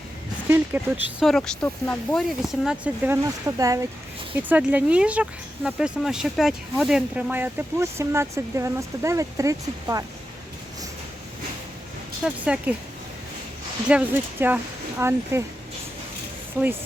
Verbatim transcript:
Скільки тут? сорок штук в наборі, вісімнадцять дев'яносто дев'ять. І це для ніжок. Написано, що п'ять годин тримає тепло, сімнадцять дев'яносто дев'ять, тридцять пар. Це всякі для взуття антислизь.